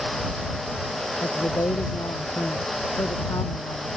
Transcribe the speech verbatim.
As the day was long, came for the time of life.